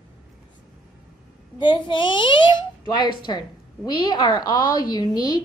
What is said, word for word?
The same? Dwyer's turn. We are all unique